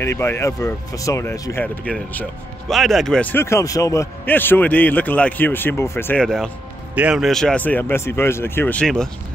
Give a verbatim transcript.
anybody ever persona as you had at the beginning of the show. But I digress. Here comes Shoma. Yes, true indeed, looking like Kirishima with his hair down. Damn near, should I say, a messy version of Kirishima.